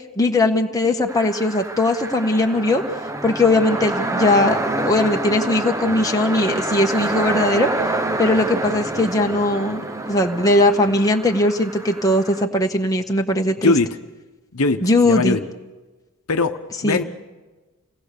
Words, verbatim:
literalmente desapareció, o sea, toda su familia murió, porque obviamente él ya, obviamente tiene su hijo con Michonne y sí es su hijo verdadero, pero lo que pasa es que ya no, o sea, de la familia anterior siento que todos desaparecieron y esto me parece triste. Judith, Judith, se llama Judith. Judith, Pero, sí. ven,